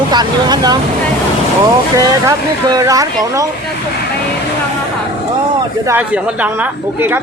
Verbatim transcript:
ดูกันอยู่ท่านเนาะโอเคครับนี่คือร้านของน้องจะส่งไปเมืองอะค่ะอ๋อเดี๋ยวได้เสียงมันดังนะโอเคครับ